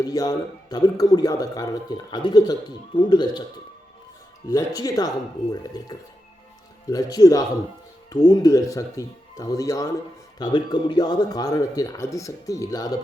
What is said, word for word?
சரியான தவிர்க்க முடியாத காரணத்தின் அதிக சக்தி, தூண்டுதல் சக்தி, லட்சிய தாகம் உங்களிடம் இருக்கிறது. லட்சிய தாகம், தூண்டுதல் சக்தி, தகுதியான தவிர்க்க முடியாத காரணத்தின் அதிசக்தி இல்லாத